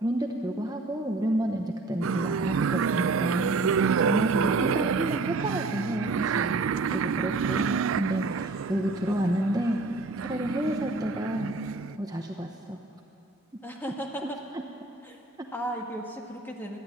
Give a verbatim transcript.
그런데도 불구하고 오랜만에 인제 그때는 별로 안 아프거든요. 그래서 일단 한번 회사를 좀 해요 사실. 그리고 그렇고. 근데 여기 들어왔는데 차라리 해외 살 때가 더 자주 봤어. 아 이게 역시 그렇게 되는